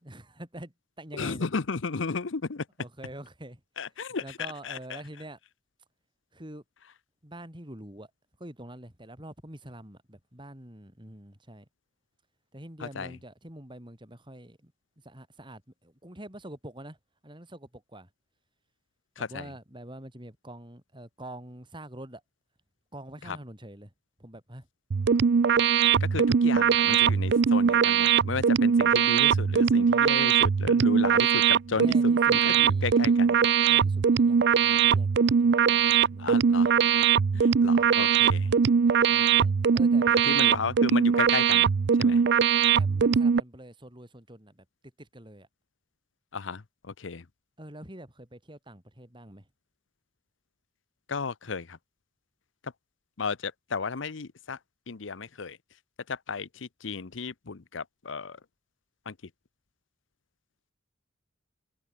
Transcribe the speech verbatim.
แต่แต่งยังไงเนี่ยโอเคโอเคแล้วก็เออแล้วทีเนี้ยคือบ้านที่หรูๆอ่ะก็อยู่ตรงนั้นเลยแต่รอบๆก็มีสลัมอ่ะแบบบ้านอืมใช่แต่ที่อินเดีเข้าใจยเมืองจะที่มุมไบเมืองจะไม่ค่อยสะอาดสะอาดกรุงเทพมันสกปรกอะนะอันนั้นสกปรกกว่าแบบเข้าใจว่าแบบว่ามันจะมีแบบกองเอ่อกองซากรถอะกองไว้คข้างรับถนนเฉยเลยผมแบบฮะก็คือทุกอย่างอะมันจะอยู่ในโซนเดียวกันหมดไม่ว่าจะเป็นสิ่งที่ดีที่สุดหรือสิ่งที่แย่ที่สุดหรือหรูหราที่สุดกับจนที่แย่สุดที่สุดมันก็อยู่ที่ใกล้ๆกันแย่ที่สุดที่อย่างที่ที่แย่ที่มุมไบที่ผมอ๋อเหรอเหรอโอเคใช่ใช่เออแต่แต่ที่มันว้าวก็คือมันอยู่ใกล้ๆกันใช่ไหมใช่มันแบบสลับกันไปเลยโซนรวยโซนจนอะแบบติดๆกันเลยอะอ่าฮะโอเคเออแล้วพี่แบบเคยไปเที่ยวต่างประเทศบ้างไหมก็เคยครับ ถ้าเราจะแต่ว่าถ้าไม่ได้ซะอินเดียไม่เคยถ้าจะไปที่จีนที่ญี่ปุ่นกับเอ่ออังกฤษ